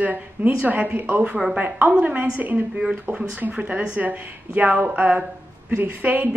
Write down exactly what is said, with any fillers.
ze niet zo happy over bij andere mensen in de buurt. Of misschien vertellen ze jouw uh, privé